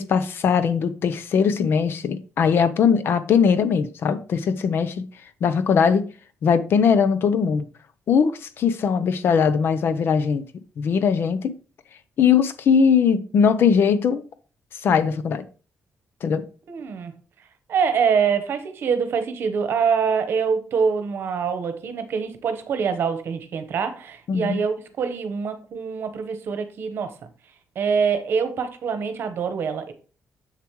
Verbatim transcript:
passarem do terceiro semestre, aí é a, pan- a peneira mesmo, sabe? O terceiro semestre da faculdade vai peneirando todo mundo. Os que são abestalhados, mas vai virar gente, vira gente. E os que não tem jeito, sai da faculdade. Entendeu? Hum. É, é, faz sentido, faz sentido. Ah, eu tô numa aula aqui, né? Porque a gente pode escolher as aulas que a gente quer entrar. E aí Uhum. eu escolhi uma com uma professora que, nossa, é, eu particularmente adoro ela.